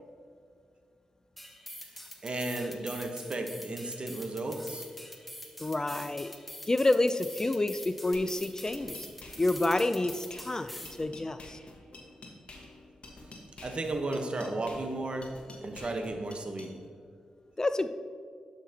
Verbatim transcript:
And don't expect instant results. Right. Give it at least a few weeks before you see changes. Your body needs time to adjust. I think I'm going to start walking more and try to get more sleep. That's a